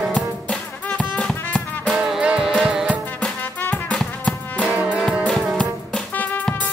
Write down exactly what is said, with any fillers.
(no speech)